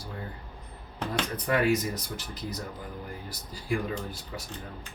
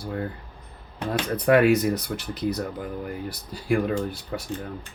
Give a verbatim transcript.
Weird. And that's, it's that easy to switch the keys out, by the way. You just you literally just press them down.